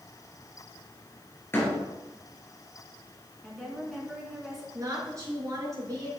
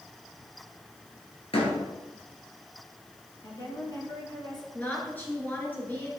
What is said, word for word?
And then remembering the rest, not that you wanted to be a